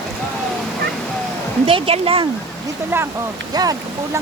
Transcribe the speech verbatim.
Hindi, dyan lang. Dito lang. Oh, dyan. Upo lang.